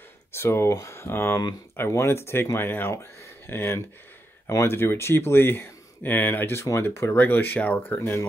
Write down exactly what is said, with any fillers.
So um, I wanted to take mine out, and I wanted to do it cheaply, and I just wanted to put a regular shower curtain in